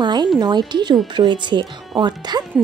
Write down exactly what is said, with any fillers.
মায়ের নয়টি রূপ রয়েছে, অর্থাৎ